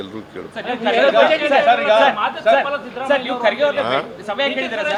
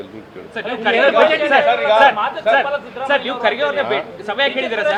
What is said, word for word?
ಎಲ್ಲರೂ ಕೇಳಿ